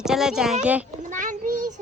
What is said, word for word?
चले जाएंगे।